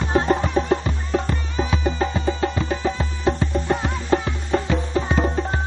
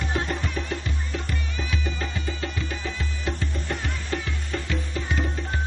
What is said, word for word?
(no speech)